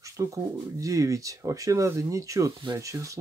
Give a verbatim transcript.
штуку девять. Вообще надо нечетное число.